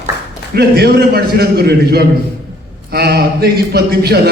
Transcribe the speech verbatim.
ಅಂದರೆ ದೇವರೇ ಮಾಡಿಸಿರೋದು ಗುರು ನಿಜವಾಗ್ಲು ಆ ಹದಿನೈದು ಇಪ್ಪತ್ತು ನಿಮಿಷ